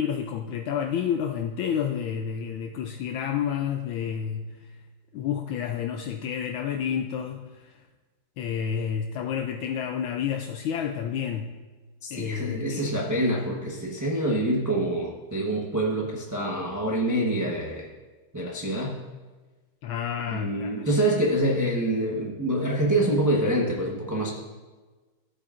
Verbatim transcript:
y completaba libros enteros de, de, de crucigramas, de búsquedas de no sé qué, de laberintos. Eh, está bueno que tenga una vida social también. Sí, eh, esa es la pena, porque se, se han ido a vivir como de un pueblo que está a hora y media de, de la ciudad. Ah, claro. Tú sabes que o sea, el, Argentina es un poco diferente, pues un poco más